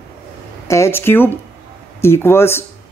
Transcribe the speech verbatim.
H cube equals